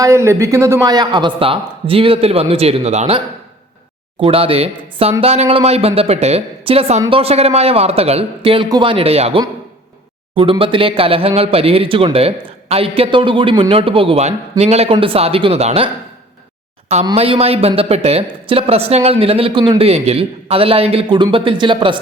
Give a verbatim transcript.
ലഭിക്കുന്നതുമായ അവസ്ഥ ജീവിതത്തിൽ വന്നു ചേരുന്നതാണ്. കൂടാതെ സന്താനങ്ങളുമായി ബന്ധപ്പെട്ട് ചില സന്തോഷകരമായ വാർത്തകൾ കേൾക്കുവാനിടയാകും. കുടുംബത്തിലെ കലഹങ്ങൾ പരിഹരിച്ചുകൊണ്ട് ഐക്യത്തോടുകൂടി മുന്നോട്ടു പോകുവാൻ നിങ്ങളെ കൊണ്ട് സാധിക്കുന്നതാണ്. അമ്മയുമായി ബന്ധപ്പെട്ട് ചില പ്രശ്നങ്ങൾ നിലനിൽക്കുന്നുണ്ട് എങ്കിൽ, അതല്ല എങ്കിൽ കുടുംബത്തിൽ ചില പ്രശ്ന